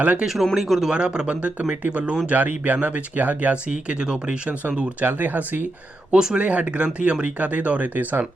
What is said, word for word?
ਹਾਲਾਂਕਿ ਸ਼੍ਰੋਮਣੀ ਗੁਰਦੁਆਰਾ ਪ੍ਰਬੰਧਕ ਕਮੇਟੀ ਵੱਲੋਂ ਜਾਰੀ ਬਿਆਨਾਂ ਵਿੱਚ ਕਿਹਾ ਗਿਆ ਸੀ ਕਿ ਜਦੋਂ ਆਪਰੇਸ਼ਨ ਸੰਧੂਰ ਚੱਲ ਰਿਹਾ ਸੀ ਉਸ ਵੇਲੇ ਹੈੱਡ ਗ੍ਰੰਥੀ ਅਮਰੀਕਾ ਦੇ ਦੌਰੇ ਤੇ ਸਨ